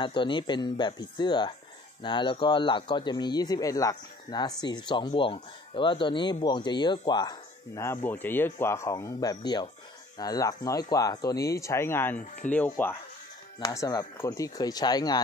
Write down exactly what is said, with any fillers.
ตัวนี้เป็นแบบผีเสื้อนะแล้วก็หลักก็จะมียี่สิบเอ็ดหลักนะสี่สิบสองบ่วงแต่ว่าตัวนี้บ่วงจะเยอะกว่านะบ่วงจะเยอะกว่าของแบบเดี่ยวนะหลักน้อยกว่าตัวนี้ใช้งานเร็วกว่านะสำหรับคนที่เคยใช้งาน